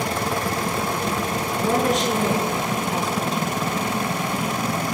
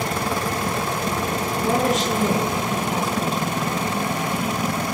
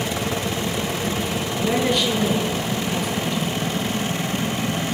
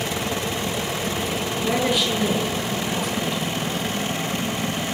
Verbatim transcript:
Where does she live?